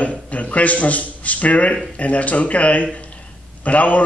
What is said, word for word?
the Christmas spirit, and that's okay. But I want